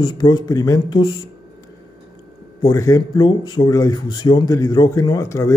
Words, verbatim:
Sus experimentos, por ejemplo, sobre la difusión del hidrógeno a través